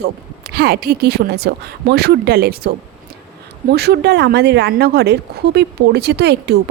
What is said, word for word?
Stove. হ্যাঁ, ঠিকই শুনেছ, মসুর ডালের স্টোভ। মসুর ডাল আমাদের রান্নাঘরের খুবই পরিচিত একটি উপাদান।